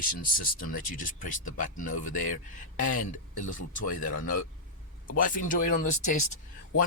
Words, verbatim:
system that you just press the button over there, and a little toy that I know the wife enjoyed on this test.